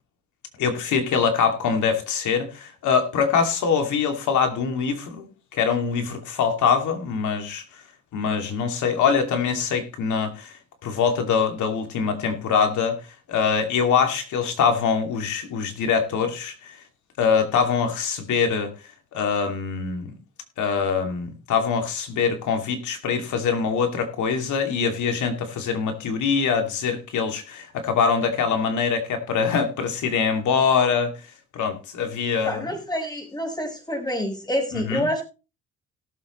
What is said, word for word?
Eu prefiro que ele acabe como deve de ser. Ah, por acaso só ouvi ele falar de um livro, que era um livro que faltava, mas, mas não sei. Olha, também sei que, na, que por volta da, da última temporada, ah, eu acho que eles estavam, os, os diretores, ah, estavam a receber. ahm, ahm, estavam a receber convites para ir fazer uma outra coisa e havia gente a fazer uma teoria, a dizer que eles acabaram daquela maneira que é para, para se irem embora. Pronto, Pá, havia. não sei, não sei se foi bem isso. É assim, eu Uhum, acho